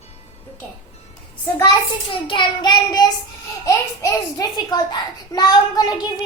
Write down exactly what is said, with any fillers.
Okay. So guys, if you can get this, it is difficult. Now I'm gonna give you